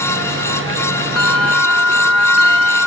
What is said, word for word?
(no speech)